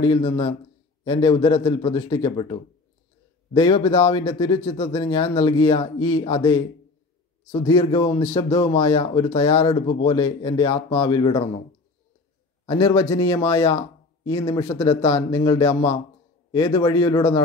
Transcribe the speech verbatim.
ിൽ നിന്ന് എൻ്റെ ഉദരത്തിൽ പ്രതിഷ്ഠിക്കപ്പെട്ടു. ദൈവപിതാവിൻ്റെ തിരുച്ചിത്തത്തിന് ഞാൻ നൽകിയ ഈ അതേ സുദീർഘവും നിശബ്ദവുമായ ഒരു തയ്യാറെടുപ്പ് പോലെ എൻ്റെ ആത്മാവിൽ വിടർന്നു. അനിർവചനീയമായ ഈ നിമിഷത്തിലെത്താൻ നിങ്ങളുടെ അമ്മ ഏത് വഴിയിലൂടെ